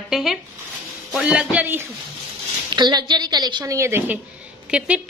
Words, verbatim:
हैं। और luxury luxury collection ये देखें कितनी